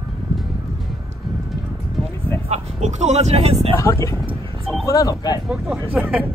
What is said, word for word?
あ、僕と同じらへんですね。そこなのかい。僕と同じらへん。